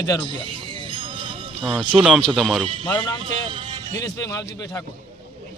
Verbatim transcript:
હજાર રૂપિયા. શું નામ છે તમારું? મારું નામ છે દિનેશભાઈ માવજીભાઈ ઠાકોર.